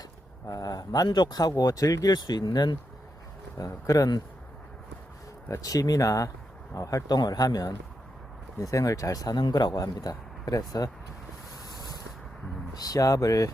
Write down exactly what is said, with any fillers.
어, 만족하고 즐길 수 있는 어, 그런 취미나 어, 활동을 하면 인생을 잘 사는 거라고 합니다. 그래서 음, 시합을